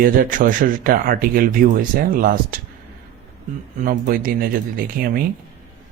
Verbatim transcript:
দুই হাজার ছয়শোটা article view হয়েছে লাস্ট নব্বই দিনে যদি দেখি আমি